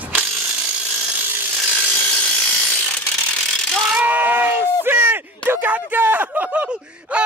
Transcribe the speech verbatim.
Oh, shit! You got to go!